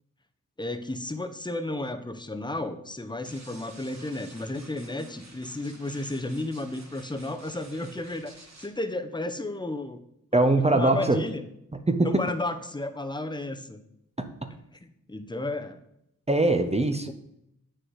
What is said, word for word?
É que se você não é profissional, você vai se informar pela internet. Mas a internet precisa que você seja minimamente profissional para saber o que é verdade. Você entende? Parece o, É um uma paradoxo. armadilha. É um paradoxo, a palavra é essa. Então é. É, é bem isso.